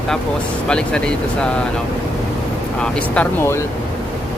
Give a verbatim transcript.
Tapos balik sa dito sa ano, uh, Star Mall.